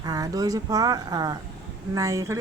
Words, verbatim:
โดยเฉพาะใน